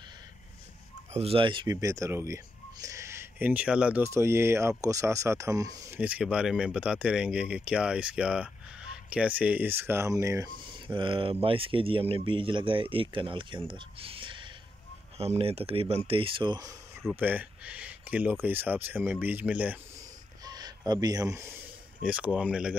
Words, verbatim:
अफजाइश भी बेहतर होगी इंशाल्लाह। दोस्तों ये आपको साथ साथ हम इसके बारे में बताते रहेंगे कि क्या इसका कैसे इसका हमने बाईस के जी हमने बीज लगाए एक कनाल के अंदर। हमने तकरीबन तेईस सौ रुपये किलो के हिसाब से हमें बीज मिला है। अभी हम इसको हमने लगा